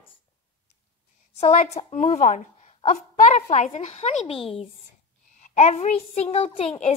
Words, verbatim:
So let's move on. Of butterflies and honeybees. Every single thing is